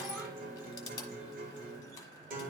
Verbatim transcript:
(no speech)